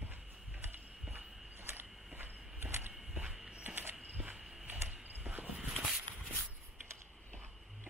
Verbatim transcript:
(no speech)